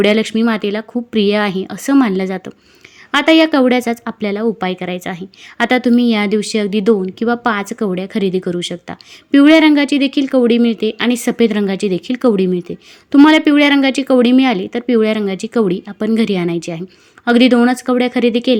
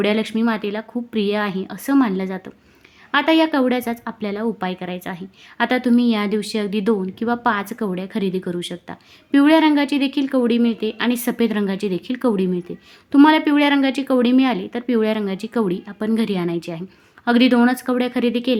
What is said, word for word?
कवड्या लक्ष्मी मातेला खूप प्रिय आहे असं मानलं जातं. आता या कवड्याचाच आपल्याला उपाय करायचा आहे. आता तुम्ही या दिवशी अगदी दोन किंवा पाच कवड्या खरेदी करू शकता. पिवळ्या रंगाची देखील कवडी मिळते आणि सफेद रंगाची देखील कवडी मिळते. तुम्हाला पिवळ्या रंगाची कवडी मिळाली तर पिवळ्या रंगाची कवडी आपण घरी आणायची आहे. अगदी दोनच कवड्या खरेदी केल्या